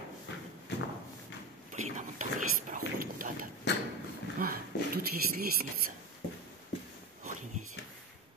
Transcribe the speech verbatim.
Блин, а вон там есть проход куда-то. А, тут есть лестница.